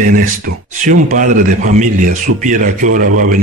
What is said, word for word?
en esto. Si un padre de familia supiera a qué hora va a venir